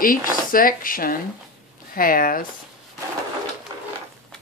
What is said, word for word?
Each section has